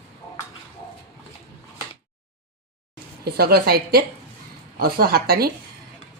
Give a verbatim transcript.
हे सगळं साहित्य असं हाताने